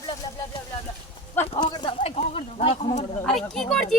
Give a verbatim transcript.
কি করছি